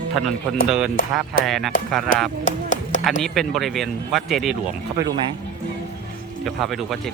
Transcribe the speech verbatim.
ถนนคนเดินท่าแพนะครับอันนี้เป็นบริเวณวัดเจดีย์หลวงเข้าไปดูไหมเดี๋ยวพาไปดูวัดเจ